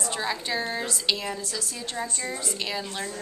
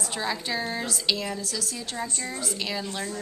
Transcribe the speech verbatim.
directors and associate directors and learn